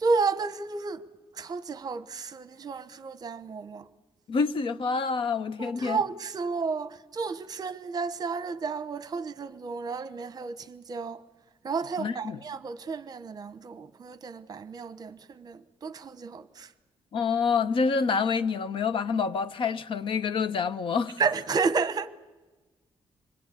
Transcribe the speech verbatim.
对啊，但是就是超级好吃。你喜欢吃肉夹馍吗？我喜欢啊，我天天太好吃了！就我去吃的那家虾肉夹馍，超级正宗，然后里面还有青椒，然后它有白面和脆面的两种。我朋友点的白面，我点脆面，都超级好吃。哦，真是难为你了，没有把汉堡包拆成那个肉夹馍。